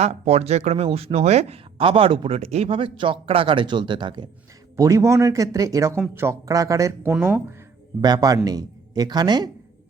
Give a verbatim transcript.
পর্যায়ক্রমে উষ্ণ হয়ে আবার উপরে ওঠে, এইভাবে চক্রাকারে চলতে থাকে। পরিবহনের ক্ষেত্রে এরকম চক্রাকারের কোনো ব্যাপার নেই, এখানে